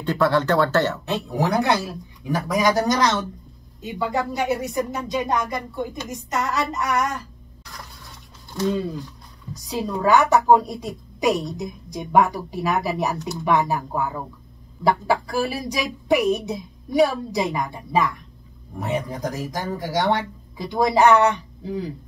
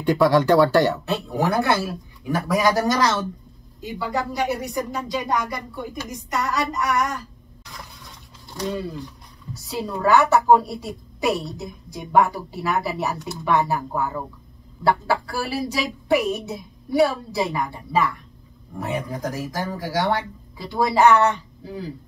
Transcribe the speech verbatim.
Iti pangaltawan tayo. Ay, unang kail. Inakbayatan nga raod. Ibagam nga i-reserve nga dyan agan ko iti listaan ah. Hmm. Sinurata kon iti paid, jay batog tinagan ni Anting Banang kwarog. Dakdakulin jay paid, ngam jay nagan na. Mayat nga taditan kagawad. Kituan ah. Hmm.